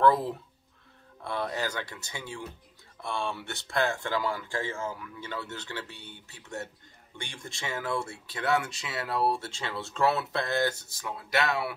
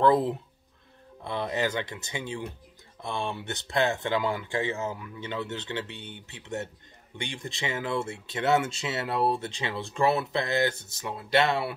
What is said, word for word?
grow uh, as I continue um, this path that I'm on. Okay, um, you know, there's gonna be people that leave the channel, they get on the channel, the channel is growing fast, it's slowing down.